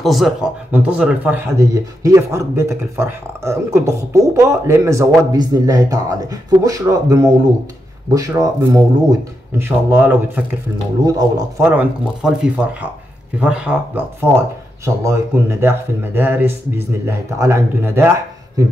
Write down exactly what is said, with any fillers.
منتظرها، منتظر الفرحه دي، هي في ارض بيتك الفرحه، ممكن ده خطوبه لا اما زواج باذن الله تعالى، في بشرى بمولود، بشرى بمولود ان شاء الله. لو بتفكر في المولود او الاطفال، لو عندكم اطفال في فرحه، في فرحه باطفال ان شاء الله، يكون نجاح في المدارس باذن الله تعالى، عنده نجاح